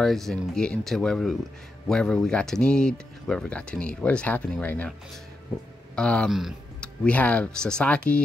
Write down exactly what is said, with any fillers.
and get into wherever wherever we got to need. Whoever got to need. What is happening right now? Um, we have Sasaki